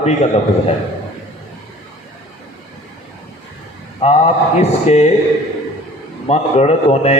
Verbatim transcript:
भी का लफ्ज़ है। आप इसके मन गढ़त होने